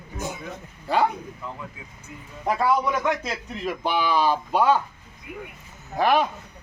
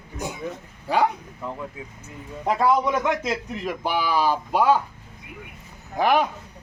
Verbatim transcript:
হ্যাঁ টাকা বলে কয় তেত্রিশ বাবা হ্যাঁ